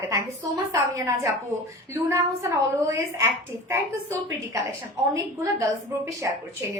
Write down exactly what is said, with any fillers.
Thank you so much Samiana Japu. Luna Hossan always active. Thank you so pretty collection. অনেকগুলো girls গ্রুপে share করছি।